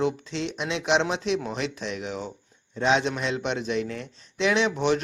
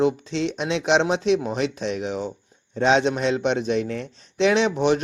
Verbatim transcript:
રૂપથી અને કર્મથી મોહિત થઈ ગયો. રાજમહેલ પર જઈને તેણે ભોજ